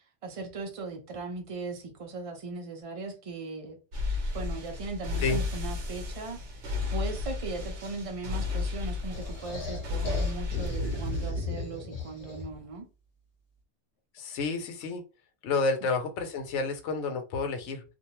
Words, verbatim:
hacer todo esto de trámites y cosas así necesarias que, bueno, ya tienen también Sí. como que una fecha puesta que ya te ponen también más presión, es como que tú puedes escoger mucho de cuándo hacerlos y cuándo no, ¿no? Sí, sí, sí. Lo del trabajo presencial es cuando no puedo elegir.